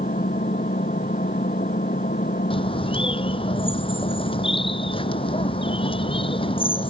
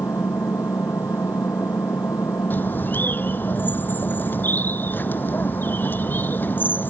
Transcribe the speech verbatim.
(no speech)